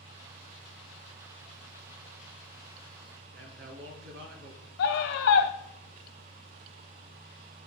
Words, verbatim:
And how long can I go?